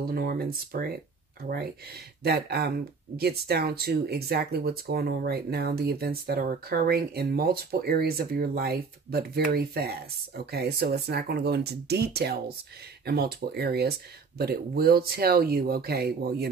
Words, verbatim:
Norman spread. All right. That um, gets down to exactly what's going on right now, the events that are occurring in multiple areas of your life, but very fast. Okay. So it's not going to go into details in multiple areas, but it will tell you, okay, well, you know,